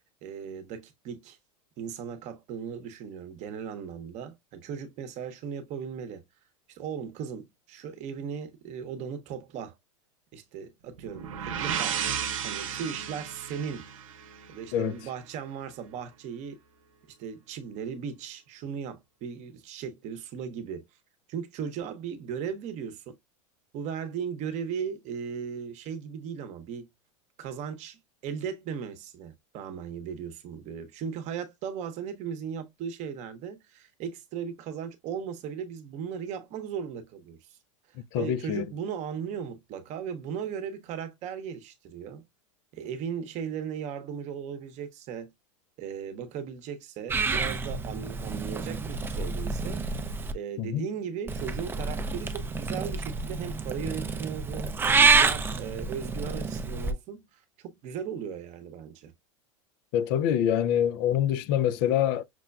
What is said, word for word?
e, dakiklik insana kattığını düşünüyorum genel anlamda. Yani çocuk mesela şunu yapabilmeli. İşte oğlum kızım şu evini e, odanı topla. İşte atıyorum kırk al. Hani şu işler senin. Ya da işte bir Evet. bahçen varsa bahçeyi işte çimleri biç, şunu yap, bir çiçekleri sula gibi. Çünkü çocuğa bir görev veriyorsun. Bu verdiğin görevi e, şey gibi değil ama bir kazanç elde etmemesine rağmen veriyorsun bu görevi. Çünkü hayatta bazen hepimizin yaptığı şeylerde ekstra bir kazanç olmasa bile biz bunları yapmak zorunda kalıyoruz. Ve Tabii çocuk ki. bunu anlıyor mutlaka ve buna göre bir karakter geliştiriyor. E, evin şeylerine yardımcı olabilecekse, e, bakabilecekse, biraz da an- anlayacak bir düzeydeyse, e, Hı hı. dediğin gibi çocuğun karakteri çok güzel bir şekilde hem para yönetimi hem diğer e, özgüven açısından olsun çok güzel oluyor yani bence. Ve tabii yani onun dışında mesela